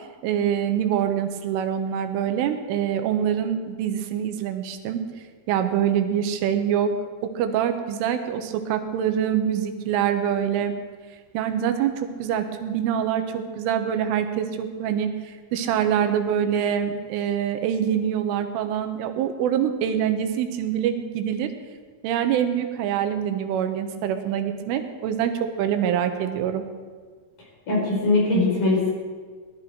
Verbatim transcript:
Eee, New Orleanslılar onlar böyle. Eee, onların dizisini izlemiştim. Ya böyle bir şey yok. O kadar güzel ki o sokakları, müzikler böyle. Yani zaten çok güzel. Tüm binalar çok güzel. Böyle herkes çok hani dışarılarda böyle e, eğleniyorlar falan. Ya o oranın eğlencesi için bile gidilir. Yani en büyük hayalim de New Orleans tarafına gitmek. O yüzden çok böyle merak ediyorum. Ya kesinlikle gitmelisin.